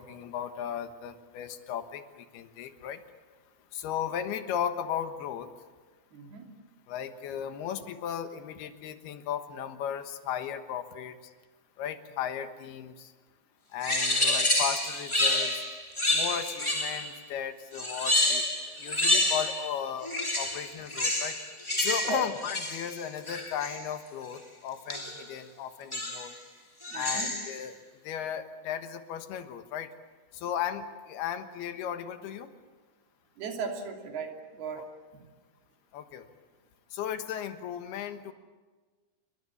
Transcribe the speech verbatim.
talking about uh, the best topic we can take, right? So when we talk about growth, Mm-hmm. like uh, most people immediately think of numbers, higher profits, right? Higher teams, and like faster results, more achievements. That's uh, what we usually call uh, operational growth, right? So, but there's another kind of growth, often hidden, often ignored, and uh, there that is a personal growth, right? So I'm I'm clearly audible to you. Yes, absolutely right. Go ahead. Okay. Okay. So it's the improvement